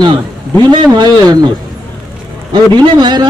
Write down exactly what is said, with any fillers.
ढिलो भयो हेर्नुहोस्। अब ढिलो भएर